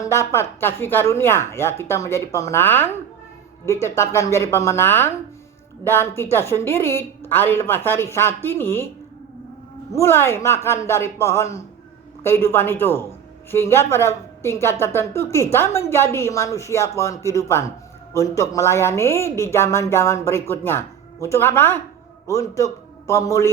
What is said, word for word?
Mendapat kasih karunia, ya, kita menjadi pemenang, ditetapkan menjadi pemenang, dan kita sendiri hari lepas hari saat ini mulai makan dari pohon kehidupan itu, sehingga pada tingkat tertentu kita menjadi manusia pohon kehidupan untuk melayani di zaman-zaman berikutnya. Untuk apa? Untuk pemulihan